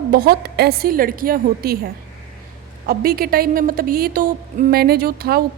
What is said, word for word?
बहुत ऐसी लड़कियां होती हैं अभी के टाइम में, मतलब ये तो मैंने जो था वो